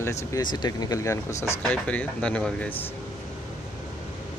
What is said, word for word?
L H P S C technical ज्ञान को subscribe करिए। धन्यवाद गाइस।